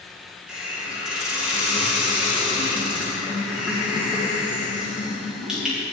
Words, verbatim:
(no speech)